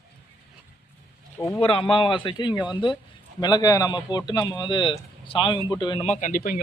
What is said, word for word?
ஒவ்வொரு அமாவாசைக்கும் இங்கே வந்து மிளகை நம்ம போட்டு நம்ம வந்து சாமி கும்பிட்டு வேணுமா கண்டிப்பாக இங்கே